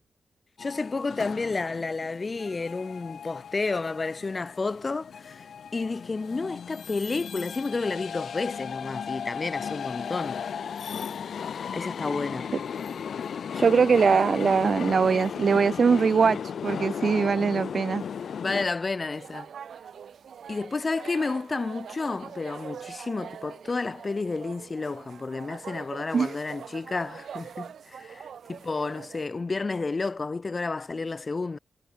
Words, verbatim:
Yo hace poco también la, la, la vi en un posteo, me apareció una foto y dije, no, esta película, sí me creo que la vi dos veces nomás y también hace un montón. Esa está buena. Yo creo que la, la, la voy a, le voy a hacer un rewatch porque sí, vale la pena. Vale la pena esa. Y después, ¿sabes qué? Me gusta mucho, pero muchísimo, tipo, todas las pelis de Lindsay Lohan, porque me hacen acordar a cuando eran chicas. Tipo, no sé, un viernes de locos, viste que ahora va a salir la segunda.